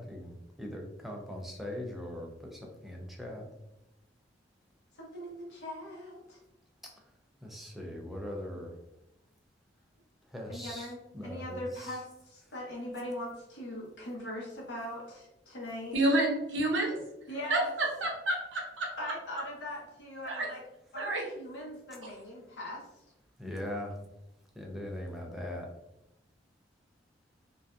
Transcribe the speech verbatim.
You can either come up on stage or put something in chat. Something in the chat. Let's see, what other pests? Any other, any other pests that anybody wants to converse about tonight? Human, humans? Yes. I thought of that too. I was like, sorry, humans the main pest? Yeah, can't do anything about that.